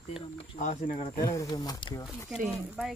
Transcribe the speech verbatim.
Ah, sì, una canotera che si è un maschio. Sì.